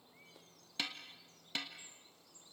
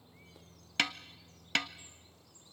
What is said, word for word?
(no speech)